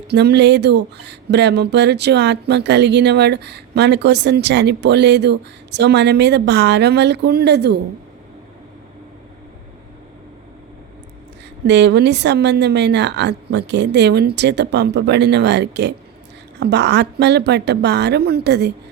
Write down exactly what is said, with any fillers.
ప్రయత్నం లేదు. భ్రమపరచు ఆత్మ కలిగిన వాడు మన కోసం చనిపోలేదు. సో మన మీద భారం వాళ్ళకు ఉండదు. దేవుని సంబంధమైన ఆత్మకే, దేవుని చేత పంపబడిన వారికే ఆత్మల పట్ల భారం ఉంటుంది.